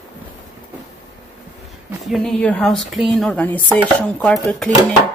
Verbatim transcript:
If you need your house clean, organization, carpet cleaning,